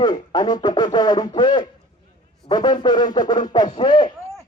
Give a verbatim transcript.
आणि तुकोच्या वाडीचे बबन तोरेंच्याकडून पाचशे